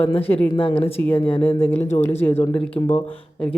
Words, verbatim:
എന്നാൽ ശരി, ഇന്ന് അങ്ങനെ ചെയ്യാം. ഞാൻ എന്തെങ്കിലും ജോലി ചെയ്തുകൊണ്ടിരിക്കുമ്പോൾ എനിക്ക്